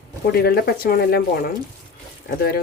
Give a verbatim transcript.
പൊടികളുടെ പച്ചമണമെല്ലാം പോകണം. അതുവരെ